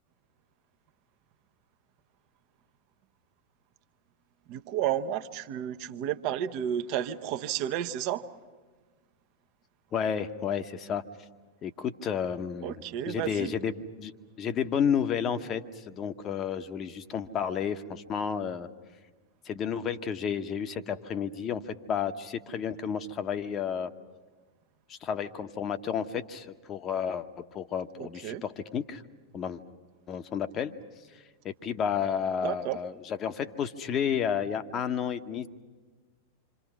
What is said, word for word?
Du coup, euh, Omar, tu, tu voulais me parler de ta vie professionnelle, c'est ça? Ouais, ouais, c'est ça. Écoute, euh, Ok, j'ai des, vas-y. j'ai des, j'ai des bonnes nouvelles en fait, donc euh, je voulais juste en parler. Franchement, euh, c'est des nouvelles que j'ai, j'ai eues cet après-midi. En fait, bah, tu sais très bien que moi je travaille, euh, je travaille comme formateur en fait pour euh, pour euh, pour du Ok, support technique dans, dans son appel. Et puis bah, d'accord. j'avais en fait postulé euh, il y a un an et demi